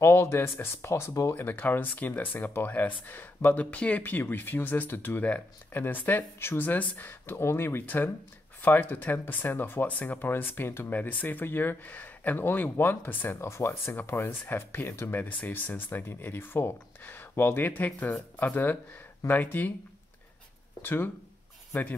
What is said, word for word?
All this is possible in the current scheme that Singapore has, but the P A P refuses to do that and instead chooses to only return five to ten percent of what Singaporeans pay into MediSave a year and only one percent of what Singaporeans have paid into MediSave since nineteen eighty-four, while they take the other ninety to ninety-nine